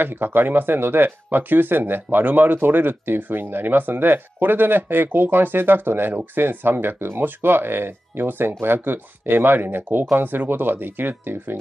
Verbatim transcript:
費かかりませんので、まあ、きゅうせんね、丸々取れるっていう風になりますんで、これでね、えー、交換していただくとね、ろくせんさんびゃくもしくは、えー、よんせんごひゃくマイルにね、交換することができるっていう風に